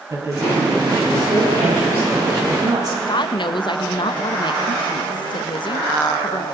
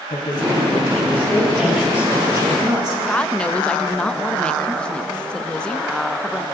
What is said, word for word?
Because he was very anxious about this trip. "No, God knows I do not wanna make complaints," said Lizzie, covering